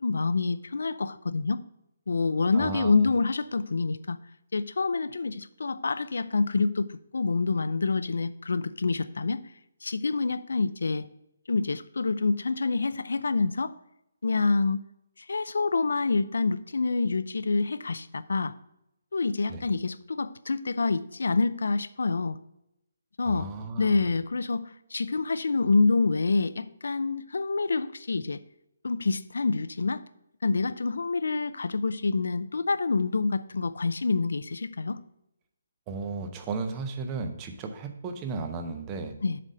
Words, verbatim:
좀 마음이 편할 것 같거든요. 뭐 워낙에 아. 운동을 하셨던 분이니까 이제 처음에는 좀 이제 속도가 빠르게 약간 근육도 붙고 몸도 만들어지는 그런 느낌이셨다면 지금은 약간 이제 좀 이제 속도를 좀 천천히 해서 해 가면서 그냥 최소로만 일단 루틴을 유지를 해 가시다가 또 이제 네. 약간 이게 '속도가 붙을 때가 있지 않을까?' 싶어요. 그래서 아. 네 그래서 지금 하시는 운동 외에 약간 흥미를 혹시 이제 좀 비슷한 류지만 약간 내가 좀 흥미를 가져볼 수 있는 또 다른 운동 같은 거 관심 있는 게 있으실까요? 어 저는 사실은 직접 해 보지는 않았는데 네.